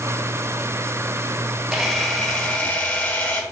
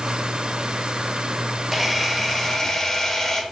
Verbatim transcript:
(no speech)